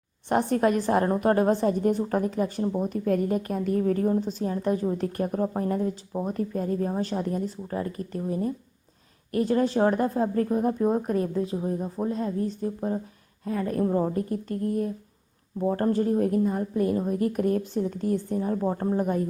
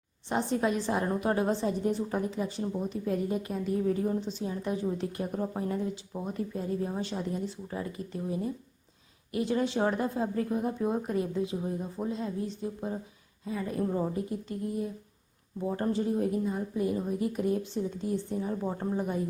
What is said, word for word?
ਸਤਿ ਸ਼੍ਰੀ ਅਕਾਲ ਜੀ ਸਾਰਿਆਂ ਨੂੰ। ਤੁਹਾਡੇ ਵਾਸਤੇ ਅੱਜ ਦੇ ਸੂਟਾਂ ਦੀ ਕਲੈਕਸ਼ਨ ਬਹੁਤ ਹੀ ਪਿਆਰੀ ਲੈ ਕੇ ਆਂਦੀ ਹੈ। ਵੀਡੀਓ ਨੂੰ ਤੁਸੀਂ ਐਂਡ ਤੱਕ ਜ਼ਰੂਰ ਦੇਖਿਆ ਕਰੋ। ਆਪਾਂ ਇਹਨਾਂ ਦੇ ਵਿੱਚ ਬਹੁਤ ਹੀ ਪਿਆਰੀ ਵਿਆਹਾਂ ਸ਼ਾਦੀਆਂ ਦੇ ਸੂਟ ਐਡ ਕੀਤੇ ਹੋਏ ਨੇ। ਇਹ ਜਿਹੜਾ ਸ਼ਰਟ ਦਾ ਫੈਬਰਿਕ ਹੋਏਗਾ ਪਿਓਰ ਕਰੇਪ ਦੇ ਵਿੱਚ ਹੋਏਗਾ। ਫੁੱਲ ਹੈਵੀ ਇਸ ਦੇ ਉੱਪਰ हैंड एम्ब्रॉयडरी की गई है। बॉटम जी होएगी नाल प्लेन होएगी, करेप सिल्क की इस दे नाल बॉटम लगाई